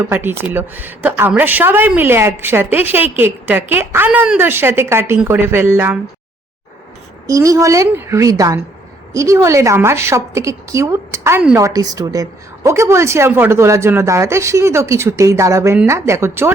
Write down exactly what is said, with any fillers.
পাঠিয়েছিল। তো আমরা সবাই মিলে একসাথে সেই কেকটাকে আনন্দের সাথে কাটিং করে ফেললাম। ইনি হলেন রিদান, ইনি হলেন আমার সব থেকে কিউট আর নটি স্টুডেন্ট। ওকে বলছিলাম ফটো তোলার জন্য দাঁড়াতে, সিনি তো কিছুতেই দাঁড়াবেন না। দেখো